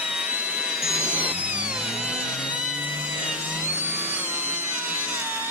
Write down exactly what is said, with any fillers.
(no speech)